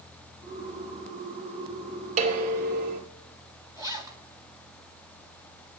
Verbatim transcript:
(no speech)